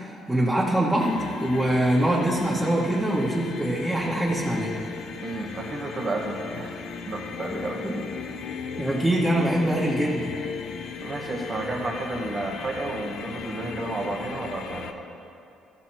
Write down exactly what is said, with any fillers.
ونبعتها لبعض ونقعد نسمع سوا كده ونشوف ايه احلى حاجه سمعناها. اكيد هتبقى اغاني. اكيد انا بحب اغاني جدا. ماشي، اسمع جمع كده الحاجه ونظبط الدنيا كده مع بعضنا وبعدين